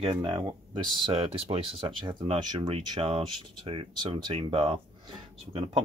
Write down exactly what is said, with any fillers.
Again now, this uh, displacer actually had the nitrogen recharged to seventeen bar. So we're going to pump